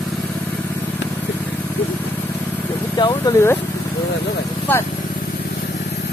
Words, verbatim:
Jauh kali ya. Lu enggak cepat.